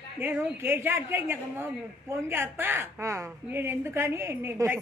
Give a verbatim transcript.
నేను కేసీఆర్కే ఇంకా పొంగేస్తా నేను ఎందుకని నేను